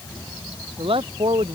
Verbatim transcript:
The left forward